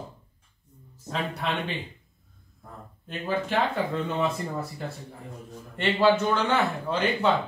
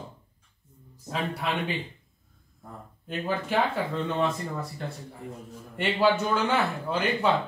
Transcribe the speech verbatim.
अंठानवे। हाँ एक बार क्या कर रहे हो, नवासी नवासी का चल रहा है, एक बार जोड़ना है और एक बार